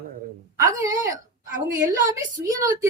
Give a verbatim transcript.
ஆக அவங்க எல்லாமே சுயநலத்தை